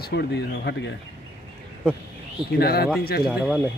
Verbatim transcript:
छोड़ दिए, हट गए किनारा तीन चार